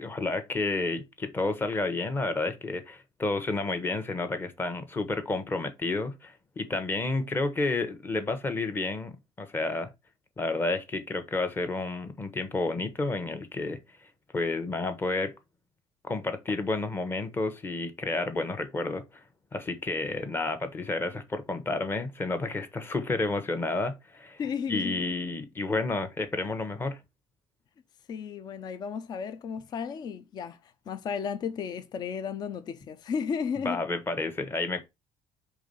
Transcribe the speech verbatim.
Ojalá que, que todo salga bien, la verdad es que todo suena muy bien, se nota que están súper comprometidos y también creo que les va a salir bien, o sea, la verdad es que creo que va a ser un, un tiempo bonito en el que pues van a poder compartir buenos momentos y crear buenos recuerdos. Así que nada, Patricia, gracias por contarme, se nota que estás súper emocionada y, y bueno, esperemos lo mejor. Sí, bueno, ahí vamos a ver cómo sale y ya, más adelante te estaré dando noticias. Va, me parece, ahí me